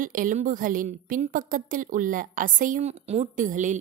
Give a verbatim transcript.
எலும்புகளின் பின்பக்கத்தில் உள்ள அசையும் மூட்டுகளில்